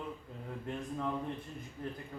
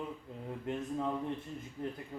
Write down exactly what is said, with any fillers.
Benzin aldığı için Jigler'e tekrar